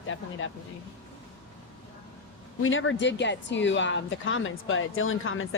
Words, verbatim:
Definitely, definitely. We never did get to um, the comments, but Dylan comments that